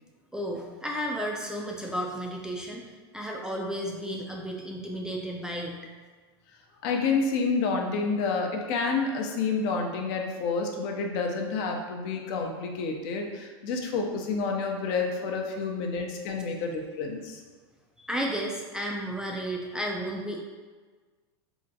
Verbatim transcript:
Oh, I have heard so much about meditation. I have always been a bit intimidated by it. I can seem daunting. Uh, it can uh, seem daunting at first, but it doesn't have to be complicated. Just focusing on your breath for a few minutes can make a difference. I guess I'm worried I won't be